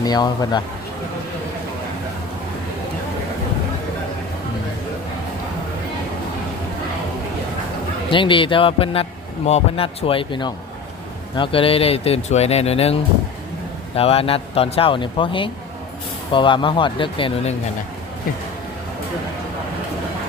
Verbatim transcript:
เหนียวเพิ่นว่ายังดีแต่ว่าเพิ่นนัดหมอเพิ่นนัดช่วยพี่น้องเนาะก็เลยได้ตื่นช่วยแน่หน่อยนึงแต่ว่านัดตอนเช้านี่พอแฮงเพราะว่ามาฮอดดึกแน่หน่อยนึงหั่นน่ะ